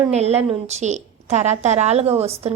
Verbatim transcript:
నెలల నుంచి తరతరాలుగా వస్తున్న